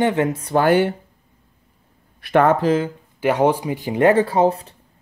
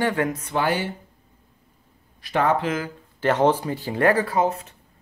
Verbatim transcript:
wenn zwei Stapel der Hausmädchen leer gekauft